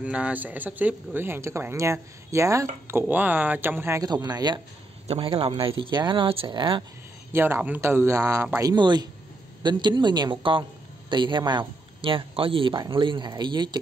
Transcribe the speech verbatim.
Mình sẽ sắp xếp gửi hàng cho các bạn nha. Giá của uh, trong hai cái thùng này á, trong hai cái lồng này thì giá nó sẽ dao động từ uh, bảy mươi đến chín mươi ngàn một con, tùy theo màu nha. Có gì bạn liên hệ với trực